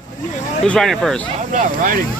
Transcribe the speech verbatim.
Who's riding it first? I'm not riding.